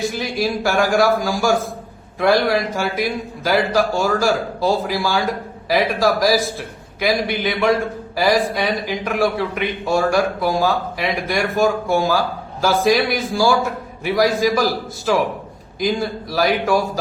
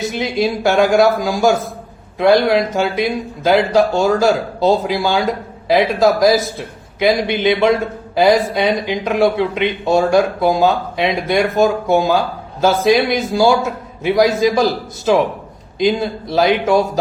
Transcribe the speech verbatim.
in paragraph numbers twelve and thirteen that the order of remand at the best can be labeled as an interlocutory order, comma, and therefore, comma, the same is not revisable, stop, in light of the